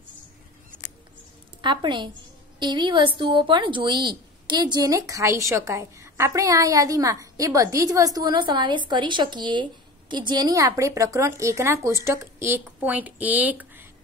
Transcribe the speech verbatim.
આપણે એવી વસ્તુઓ પણ જોઈ કે જેને ખાઈ શકાય. આપણે આ યાદીમાં એ બધી જ વસ્તુઓનો સમાવેશ કરી શકીએ કે જેની આપણે પ્રકરણ એકના કોષ્ટક એક પોઈન્ટ એક